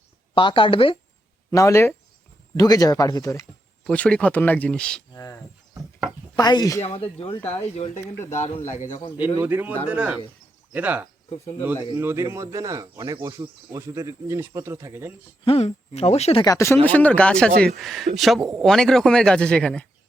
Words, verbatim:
পা কাটবে, না হলে ঢুকে যাবে পার ভিতরে। প্রচুরই খতরনাক জিনিস। হ্যাঁ ভাই আমাদের জলটা, এই জলটা কিন্তু দারুণ লাগে যখন এই নদীর মধ্যে না, এটা খুব সুন্দর লাগে। নদীর মধ্যে না অনেক ওষুধ ওষুধের জিনিসপত্র থাকে জানিস? হুম অবশ্যই থাকে। এত সুন্দর সুন্দর গাছ আছে, সব অনেক রকমের গাছ আছে এখানে।